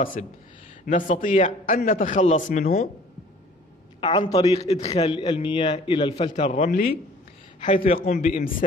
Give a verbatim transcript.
نستطيع أن نتخلص منه عن طريق إدخال المياه إلى الفلتر الرملي، حيث يقوم بإمساك